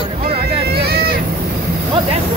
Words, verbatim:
Hold on, I got to see. Oh, that's